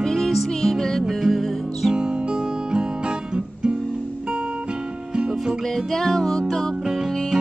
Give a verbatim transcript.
Please leave a nudge. Vou fogo legal, eu tô pro